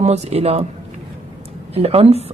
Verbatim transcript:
رمز إلى العنف